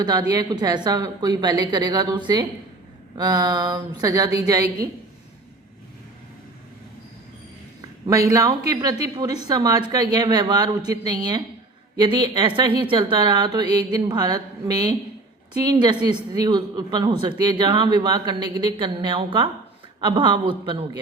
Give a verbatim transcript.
बता दिया है कुछ ऐसा कोई पहले करेगा तो उसे सजा दी जाएगी। महिलाओं के प्रति पुरुष समाज का यह व्यवहार उचित नहीं है। यदि ऐसा ही चलता रहा तो एक दिन भारत में चीन जैसी स्थिति उत्पन्न हो सकती है, जहां विवाह करने के लिए कन्याओं का अभाव उत्पन्न हो गया।